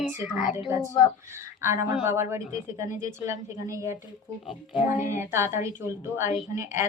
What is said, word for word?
সে তোমাদের কাছে। আর আমার বাবার বাড়িতে সেখানে যে ছিলাম সেখানে এয়ারটেল খুব মানে তাড়াতাড়ি চলতো, আর এখানে